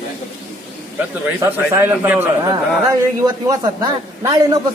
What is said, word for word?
ಇವತ್ತು ಇವತ್ತು ಇವತ್ತು ನಾ ನಾಳೆ